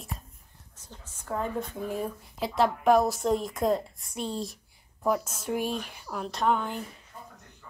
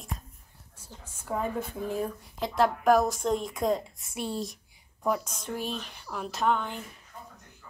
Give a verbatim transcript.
subscribe if you're new, hit that bell so you could see part three on time.